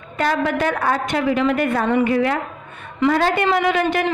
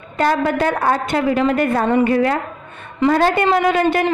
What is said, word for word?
त्याबद्दल आजच्या व्हिडिओमध्ये जाणून घेऊया। मराठी मनोरंजन